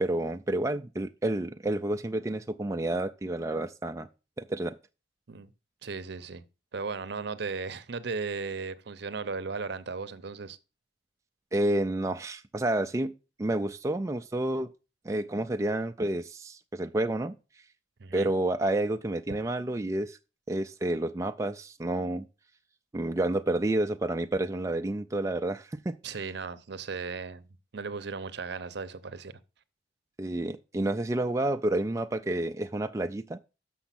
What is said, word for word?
pero, pero igual, el, el, el juego siempre tiene su comunidad activa, la verdad está, está interesante. Mm, sí, sí, sí. Pero bueno, no, no te, no te funcionó lo del Valorant a vos, entonces. Eh, no, o sea, sí, me gustó, me gustó eh, cómo sería pues, pues el juego, ¿no? Ujú. Pero hay algo que me tiene malo y es este, los mapas, no, mm, yo ando perdido, eso para mí parece un laberinto, la verdad. Sí, no, no sé, no le pusieron muchas ganas a eso, pareciera. Y, y no sé si lo has jugado, pero hay un mapa que es una playita